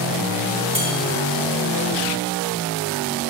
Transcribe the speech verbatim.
(no speech)